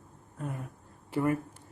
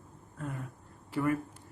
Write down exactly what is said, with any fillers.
uh, do I